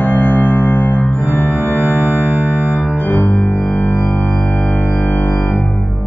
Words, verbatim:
(no speech)